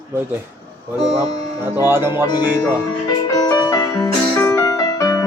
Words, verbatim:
Boy, te. Hold up. Natawanan mo kami dito.